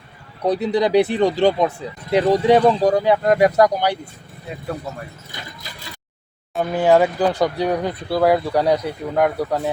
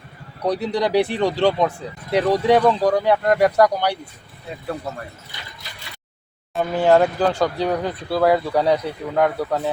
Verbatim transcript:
কয়দিন ধরে বেশি রৌদ্র পড়ছে, তে রৌদ্রে এবং গরমে আপনারা ব্যবসা কমাই দিচ্ছে? একদম কমাই। আমি আরেকজন সবজি ব্যবসায়ী ছোটো ভাইয়ের দোকানে এসেছি, ওনার দোকানে